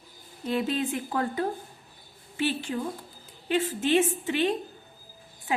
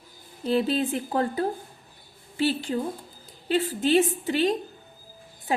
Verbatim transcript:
A B is equal to P Q. If these three